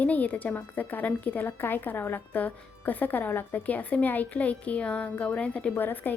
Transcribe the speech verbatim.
हे नाही आहे त्याच्या मागचं कारण की त्याला काय करावं लागतं, कसं करावं लागतं, की असं मी ऐकलं आहे की गौराईंसाठी बरंच काही